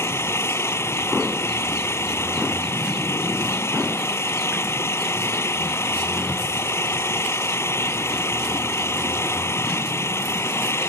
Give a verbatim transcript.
(no speech)